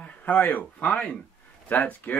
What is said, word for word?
How are you? Fine. That's good.